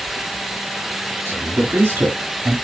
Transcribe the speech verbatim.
The priesthood and